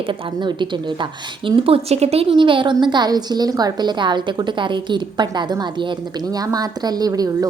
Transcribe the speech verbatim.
ഒക്കെ തന്നു വിട്ടിട്ടുണ്ട് കേട്ടോ. ഇന്നിപ്പോൾ ഉച്ചക്കത്തേന് ഇനി വേറെ ഒന്നും കറി വെച്ചില്ലെങ്കിലും കുഴപ്പമില്ല, രാവിലത്തെ കൂട്ട് കറിയൊക്കെ ഇരിപ്പുണ്ട്, അത് മതിയായിരുന്നു. പിന്നെ ഞാൻ മാത്രമല്ലേ ഇവിടെ ഉള്ളൂ.